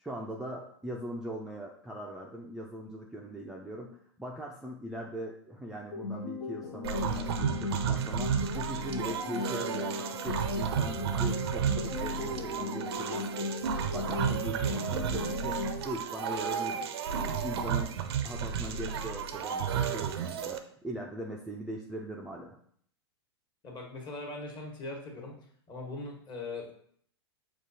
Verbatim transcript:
Şu anda da yazılımcı olmaya karar verdim. Yazılımcılık yönünde ilerliyorum. Bakarsın ileride yani bundan bir iki yıl sonra sonra bu fikrin bile değişebilir yani. Bakarsın bir bu iş bana göre bir insanın hatasından geçti olsa ileride de mesleğimi değiştirebilirim hala. Ya bak mesela ben de şu an ticaret yapıyorum ama bunun e,